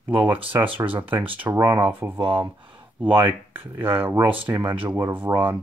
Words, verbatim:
little accessories and things to run off of um, like a real steam engine would have run.